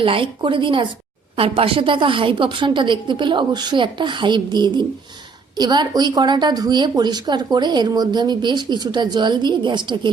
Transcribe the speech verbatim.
Like করে দিন আর আর পাশে থাকা হাইপ অপশনটা দেখতে পেলে অবশ্যই একটা হাইপ দিয়ে দিন। এবার ওই কড়াটা ধুয়ে পরিষ্কার করে এর মধ্যে আমি বেশ কিছুটা জল দিয়ে গ্যাসটাকে